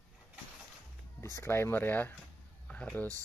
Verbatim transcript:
Disclaimer ya, harus